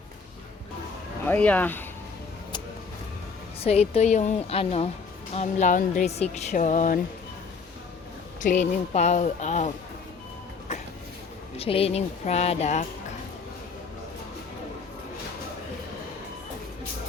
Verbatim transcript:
Oh yeah. So ito yung ano, um, laundry section, cleaning pow uh, cleaning product.